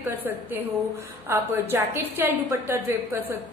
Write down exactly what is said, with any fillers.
कर सकते हो, आप जैकेट स्टाइल दुपट्टा ड्रेप कर सकते हो।